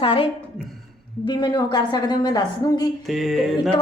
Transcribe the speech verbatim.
ਸਾਰੇ ਵੀ ਮੈਨੂੰ ਉਹ ਕਰ ਸਕਦੇ ਹੋ, ਮੈਂ ਦੱਸ ਦੂੰਗੀ। ਤੇ